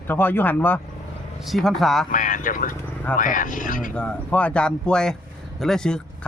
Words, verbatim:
เฉพาะยุหันวะสี่พรรษาแม่นจะแม่นก็เพราะอาจารย์ป่วยก็เลยซื้อ